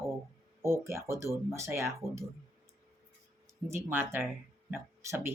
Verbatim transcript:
o okay ako dun, masaya ako dun. Hindi matter na sabihin